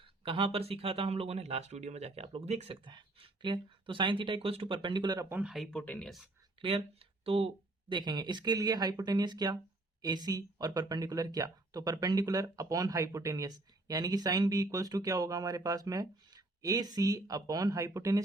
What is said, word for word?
कहाँ पर सीखा था हम लोगों ने, लास्ट वीडियो में जाके आप लोग देख सकते हैं। क्लियर। तो sine theta equals to perpendicular upon hypotenuse. Clear. तो देखेंगे इसके लिए हाइपोटेनियस क्या, एसी, और परपेंडिकुलर क्या, तो परपेंडिकुलर अपॉन हाइपोटेनियस, यानी कि साइन बी इक्वल्स टू क्या होगा हमारे पास में, ए सी अपॉन हाइपोटेनियस